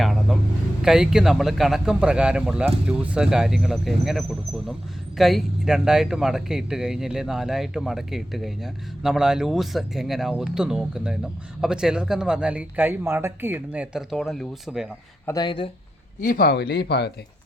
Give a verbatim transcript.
ആണെന്നും കൈക്ക് നമ്മൾ കണക്കും പ്രകാരമുള്ള ലൂസ് കാര്യങ്ങളൊക്കെ എങ്ങനെ കൊടുക്കുമെന്നും കൈ രണ്ടായിട്ട് മടക്കി ഇട്ട് കഴിഞ്ഞില്ലേ നാലായിട്ട് മടക്കി ഇട്ട് കഴിഞ്ഞാൽ നമ്മൾ ആ ലൂസ് എങ്ങനെ ഒത്തു നോക്കുന്നതെന്നും. അപ്പോൾ ചിലർക്കെന്ന് പറഞ്ഞാൽ ഈ കൈ മടക്കി ഇടുന്ന എത്രത്തോളം ലൂസ് വേണം, അതായത് ഈ ഭാഗമില്ല ഈ ഭാഗത്തെ